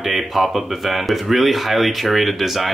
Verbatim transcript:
day pop-up event with really highly curated design